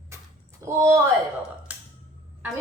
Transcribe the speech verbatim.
ওই বাবা, আমি